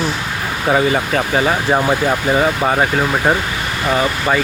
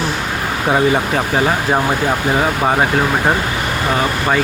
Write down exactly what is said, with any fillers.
करावी लागते आपल्याला, ज्यामध्ये आपल्याला बारा किलोमीटर बाईक